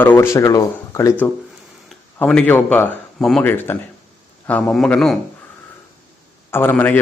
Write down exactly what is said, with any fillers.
ಆರು ವರ್ಷಗಳು ಕಳಿತು. ಅವನಿಗೆ ಒಬ್ಬ ಮೊಮ್ಮಗ ಇರ್ತಾನೆ. ಆ ಮೊಮ್ಮಗನು ಅವರ ಮನೆಗೆ